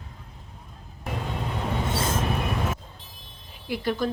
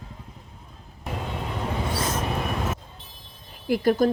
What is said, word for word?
ఇక్కడ కొంచెం